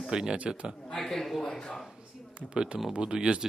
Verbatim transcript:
принять это. И поэтому буду ездить